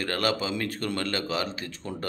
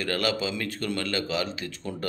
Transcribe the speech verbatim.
మీరు ఎలా పంపించుకొని మళ్ళీ ఆ కార్లు తెచ్చుకుంటారు?